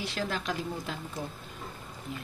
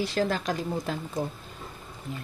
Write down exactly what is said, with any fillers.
Siya nakalimutan ko.